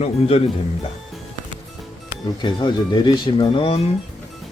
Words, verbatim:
운전이 됩니다. 이렇게 해서 이제 내리시면은